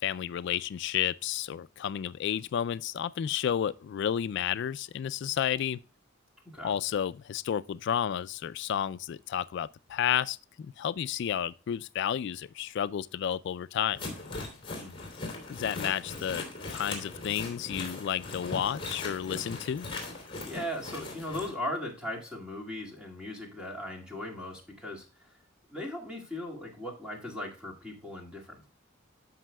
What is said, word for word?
Family relationships or coming of age moments often show what really matters in a society. Okay. Also, historical dramas or songs that talk about the past can help you see how a group's values or struggles develop over time. Does that match the kinds of things you like to watch or listen to? Yeah, so you know, those are the types of movies and music that I enjoy most because they help me feel like what life is like for people in different